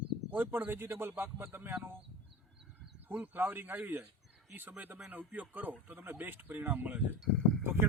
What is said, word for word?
કોઈ પણ વેજીટેબલ પાકમાં તમે આનું ફૂલ ફ્લાવરિંગ આવી જાય એ સમયે તમે એનો ઉપયોગ કરો તો તમને બેસ્ટ પરિણામ મળે છે। તો